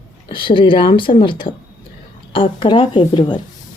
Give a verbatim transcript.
श्रीराम समर्थ. अकरा फेब्रुवारी